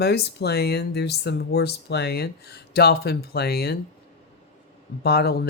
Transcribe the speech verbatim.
Bo's playing. There's some horse playing, dolphin playing, bottleneck